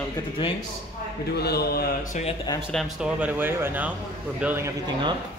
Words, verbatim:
We got the drinks. We do a little, uh, so you're at the Amsterdam store, by the way, right now. We're building everything up.